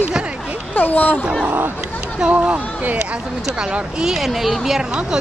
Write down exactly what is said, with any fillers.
Aquí. Está guau, está guau, está guau. Que hace mucho calor. Y en el invierno todo